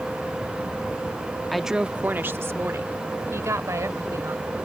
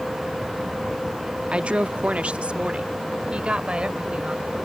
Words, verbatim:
I drove Cornish this morning. He got by everything.